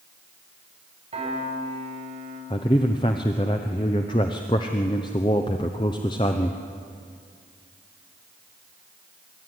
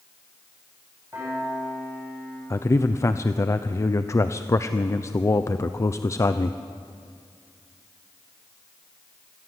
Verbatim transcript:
I could even fancy that I could hear your dress brushing against the wallpaper close beside me.